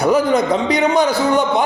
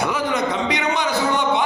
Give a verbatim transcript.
எல்லாம் சொல்ல கம்பீரமா ரசூலுல்லாஹ்